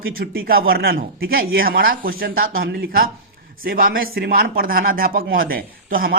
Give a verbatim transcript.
की छुट्टी का वर्णन हो। ठीक है, ये हमारा क्वेश्चन था, तो हमने लिखा सेवा में श्रीमान प्रधानाध्यापक महोदय। तो हमारा